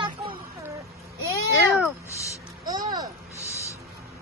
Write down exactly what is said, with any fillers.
Ew. Ew.